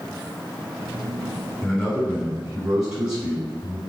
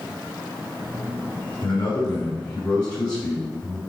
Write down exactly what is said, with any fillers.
In another minute, he rose to his feet,